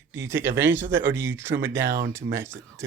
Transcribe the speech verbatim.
Do you take advantage of that, or do you trim it down to match it? To